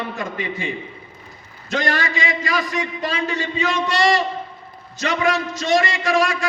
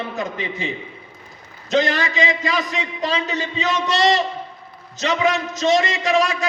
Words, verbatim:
करते थे, जो यहाँ के ऐतिहासिक पांडुलिपियों को जबरन चोरी करवा कर